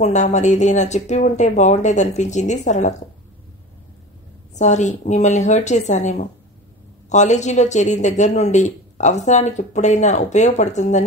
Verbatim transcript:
మరి ఏదైనా చెప్పి ఉంటే బాగుండేదనిపించింది సరళకు. సారీ, మిమ్మల్ని హర్ట్ చేశానేమో. కాలేజీలో చేరిన దగ్గర నుండి అవసరానికి ఎప్పుడైనా ఉపయోగపడుతుందని